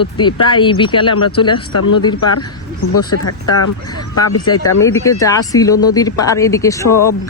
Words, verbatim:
সত্যি প্রায় বিকালে আমরা চলে আসতাম নদীর পার, বসে থাকতাম, পা ভিজাইতাম। এইদিকে যা ছিল নদীর পার, এদিকে সব